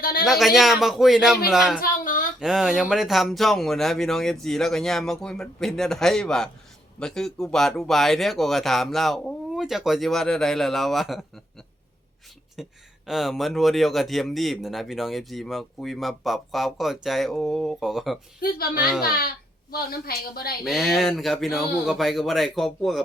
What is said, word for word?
แล้วก็ย่ามาคุยน้ำละเออยังไม่ได้ทำช่องอยู่นะพี่น้องเอฟซีแล้วก็ย่ามาคุยมันเป็นอะไรวะมันคืออุบาทอุบายเนี่ยก็กระถามเราโอ้จะก่อจีว่าอะไรล่ะเราวะเออเหมือนหัวเดียวกระเทียมดีบนะนะพี่น้องเอฟซีมาคุยมาปรับความเข้าใจโอ้ขอก็คือประมาณว่าบอกน้ำไผ่ก็บ่ได้แม่นครับพี่น้องพูดกับไผ่ก็บ่ได้ครอบครัว